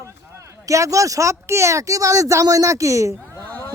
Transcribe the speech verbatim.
কে গো সব কি একেবারে জামাই নাকি?